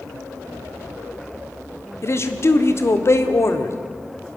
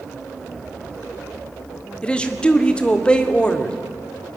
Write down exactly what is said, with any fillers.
It is your duty to obey orders.